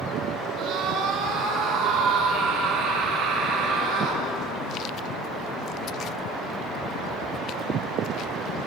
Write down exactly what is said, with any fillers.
(no speech)